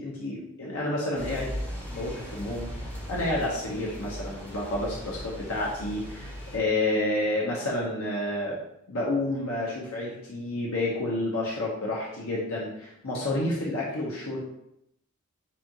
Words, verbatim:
انت يعني انا مثلا قاعد بوقف النوم، انا قاعد على السرير مثلا بخلص التاسكات بتاعتي، آه مثلا آه بقوم بشوف عيلتي، باكل بشرب براحتي جدا. مصاريف الاكل والشرب